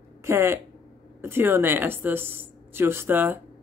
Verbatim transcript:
che tione estas justa